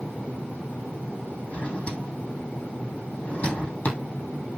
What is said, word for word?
(no speech)